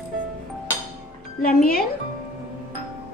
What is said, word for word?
La miel